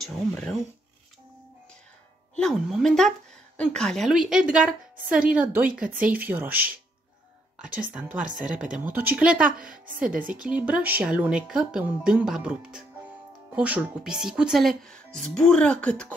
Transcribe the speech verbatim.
Ce om rău! La un moment dat, în calea lui Edgar săriră doi căței fioroși. Acesta întoarse repede motocicleta, se dezechilibră și alunecă pe un dâmb abrupt. Coșul cu pisicuțele zbură cât